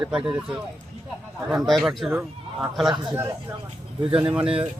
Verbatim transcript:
পাইতে গেছে, এখন ড্রাইভার ছিল আর খালাসি ছিল, দুজনে মানে